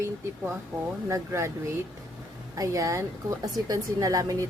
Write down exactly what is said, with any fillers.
twenty po ako, nag-graduate. Ayan, as you can see, nalaminate